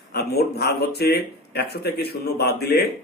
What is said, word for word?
আর মোট ভাগ হচ্ছে একশো থেকে শূন্য বাদ দিলে